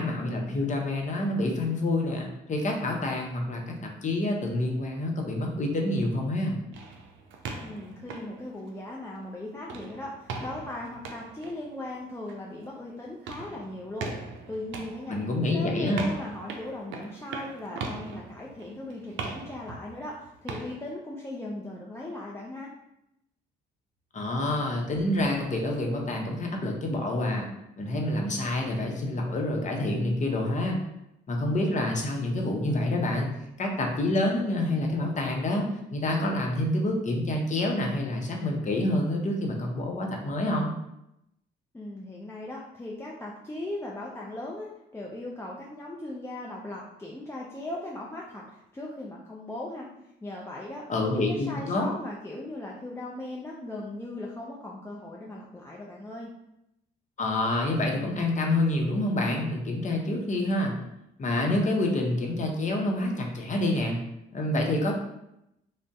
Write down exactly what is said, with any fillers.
nội là Ultraman á, nó bị phanh phui nè, thì các bảo tàng hoặc là các tạp chí á, từng liên quan á, có bị mất uy tín nhiều không ha? Ừm, khi một cái vụ giả mạo mà bị phát hiện đó, bảo tàng hoặc tạp chí liên quan thường là bị mất uy tín khá là nhiều luôn. Tuy nhiên á nha, Mình cũng nghĩ nếu vậy như á. á mà họ chủ động nhận sai và coi như là cải thiện cái quy trình kiểm tra lại nữa đó, thì uy tín cũng sẽ dần dần được lấy lại bạn ha. Ờ, tính ra công việc ở viện bảo tàng cũng khá áp lực chứ bộ à. Mình thấy mình làm sai thì phải xin lỗi rồi cải thiện này kia đồ ha. Mà không biết là sau những cái vụ như vậy đó bạn, các tạp chí lớn hay là cái bảo tàng đó, người ta có làm thêm cái bước kiểm tra chéo nè hay là xác minh kỹ hơn á trước khi mà công bố hóa thạch mới không? Ừm, hiện nay đó thì các tạp chí và bảo tàng lớn á, đều yêu cầu các nhóm chuyên gia độc lập kiểm tra chéo cái mẫu hóa thạch trước khi mà công bố ha. Nhờ vậy đó, Ừ, những vậy cái thì cũng sai tốt. sót mà kiểu như là Kildare đó gần như là không có còn cơ hội để mà lặp lại đâu bạn ơi. Ờ, như vậy thì vẫn an tâm hơn nhiều, đúng hông bạn? Mình kiểm tra trước đi ha. Mà nếu cái quy trình kiểm tra chéo nó quá chặt chẽ đi nè, ừm, vậy thì có